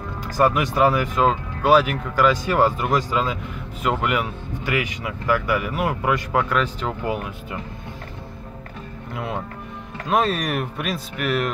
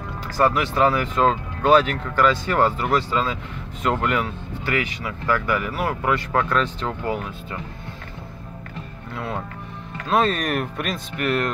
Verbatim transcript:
С одной стороны все гладенько, красиво, а с другой стороны все, блин, в трещинах и так далее. Ну, проще покрасить его полностью. Вот. Ну и, в принципе,